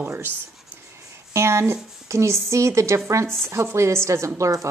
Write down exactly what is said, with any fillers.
colors. And can you see the difference? Hopefully this doesn't blur if I